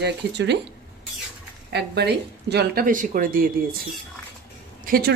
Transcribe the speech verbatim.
খিচুড়ি একবারেই জলটা বেশি করে দিয়ে দিয়েছি। খিচুড়ি